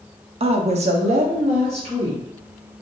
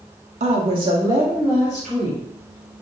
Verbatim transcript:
I was eleven last week.